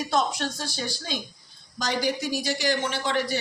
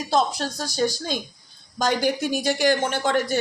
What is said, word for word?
তো অপশনসের শেষ নেই, বা এই ব্যক্তি নিজেকে মনে করে যে